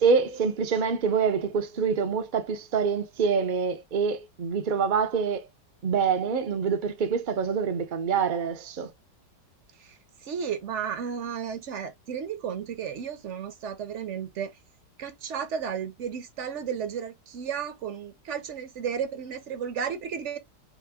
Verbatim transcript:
Se semplicemente voi avete costruito molta più storia insieme e vi trovavate bene, non vedo perché questa cosa dovrebbe cambiare adesso. Sì, ma eh, cioè, ti rendi conto che io sono stata veramente cacciata dal piedistallo della gerarchia con un calcio nel sedere per non essere volgari perché